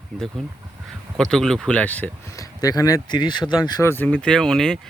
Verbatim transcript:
দেখুন কতগুলো ফুল আসছে। তো এখানে তিরিশ শতাংশ জমিতে উনি